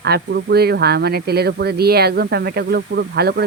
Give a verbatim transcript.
আর পুরোপুরি মানে তেলের উপরে দিয়ে একদম টমেটোগুলো পুরো ভালো করে